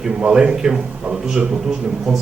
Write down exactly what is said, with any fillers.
таким маленьким, але дуже потужним